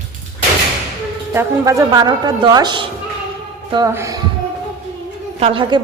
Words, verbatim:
এখন বাজে বারোটা দশ। তো তালহাকে